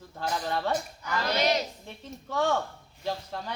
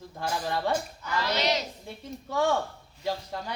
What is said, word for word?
धारा बराबर आवे, लेकिन कब? जब समय